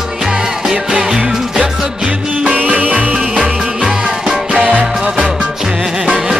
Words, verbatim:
If you just give me half of a chance.